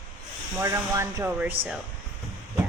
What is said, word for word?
More than one drawer, so yeah.